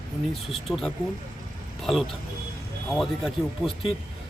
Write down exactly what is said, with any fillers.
উনি সুস্থ থাকুন, ভালো থাকুন। আমাদের কাছে উপস্থিত